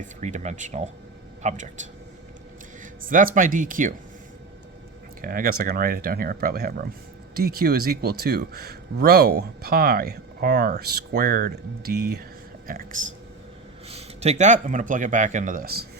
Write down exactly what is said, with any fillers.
three-dimensional object. So that's my D Q. Okay, I guess I can write it down here. I probably have room. D Q is equal to rho pi r squared dx. Take that, I'm going to plug it back into this.